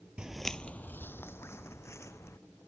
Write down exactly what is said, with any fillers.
(no speech)